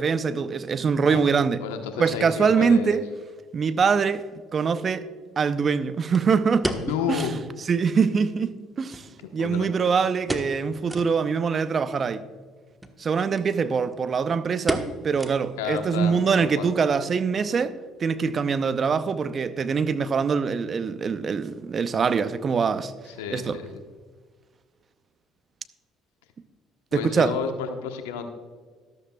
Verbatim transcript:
Piensa tú, es, es un rollo muy grande. Bueno, entonces, pues casualmente, mi padre conoce al dueño. No. Sí. Y es muy probable que en un futuro a mí me molaría trabajar ahí. Seguramente empiece por, por la otra empresa, pero claro, claro este claro, es un mundo en el que tú cada seis meses tienes que ir cambiando de trabajo porque te tienen que ir mejorando el, el, el, el, el salario. Así es como vas sí, esto. Sí. ¿Te pues escuchas? Por ejemplo, sí que no...